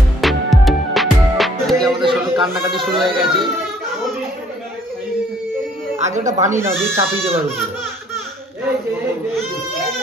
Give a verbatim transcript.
আমাদের শুরু কান্নাকাটি শুরু হয়ে গেছে। আগে ওটা বানিয়ে নাও, দিয়ে চাপিয়ে দেবার উপরে।